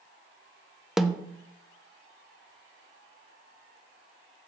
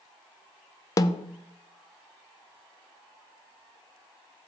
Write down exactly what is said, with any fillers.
(no speech)